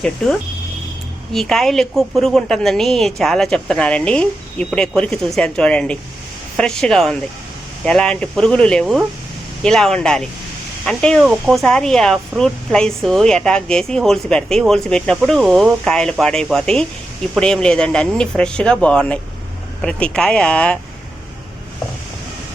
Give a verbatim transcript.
చెట్టు ఈ కాయలు ఎక్కువ పురుగు ఉంటుందని చాలా చెప్తున్నారండి. ఇప్పుడే కొరికి చూశాను చూడండి, ఫ్రెష్గా ఉంది, ఎలాంటి పురుగులు లేవు. ఇలా ఉండాలి అంటే ఒక్కోసారి ఆ ఫ్రూట్ ఫ్లైస్ అటాక్ చేసి హోల్స్ పెడతాయి. హోల్స్ పెట్టినప్పుడు కాయలు పాడైపోతాయి. ఇప్పుడేం లేదండి, అన్నీ ఫ్రెష్గా బాగున్నాయి. ప్రతి కాయ